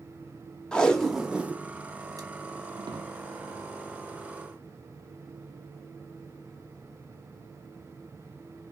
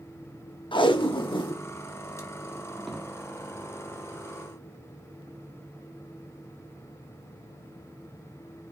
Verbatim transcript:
(no speech)